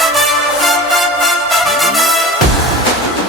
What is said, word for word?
(no speech)